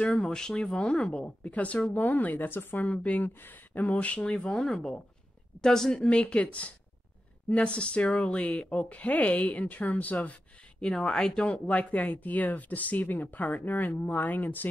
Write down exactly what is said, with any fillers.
they're emotionally vulnerable, because they're lonely. That's a form of being emotionally vulnerable. Doesn't make it necessarily okay in terms of, you know, I don't like the idea of deceiving a partner and lying and saying